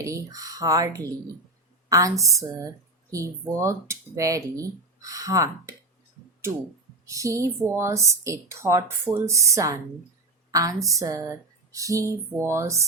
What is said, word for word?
very hardly. Answer. He worked very hard. two. He was a thoughtful son. Answer. He was